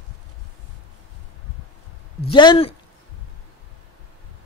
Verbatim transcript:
Then